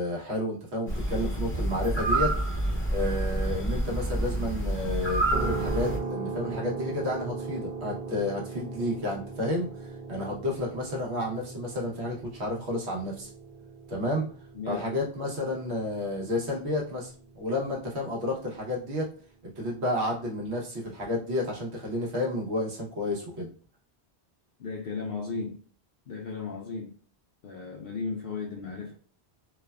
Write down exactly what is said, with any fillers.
حلو. انت فاهم بتتكلم في نقطه المعرفه ديت، ان انت مثلا لازم تدرك حاجات، انت فاهم الحاجات دي كده يعني هتفيدك، هت هتفيد ليك يعني، انت فاهم يعني هتضيف لك. مثلا انا عن نفسي مثلا في حاجات كنتش عارف خالص عن نفسي، تمام؟ فالحاجات مثلا زي سلبيات مثلا، ولما انت فاهم ادركت الحاجات ديت ابتديت بقى اعدل من نفسي في الحاجات ديت عشان تخليني فاهم من جوايا انسان كويس وكده. ده كلام عظيم، ده كلام عظيم. ما دي من فوائد المعرفة.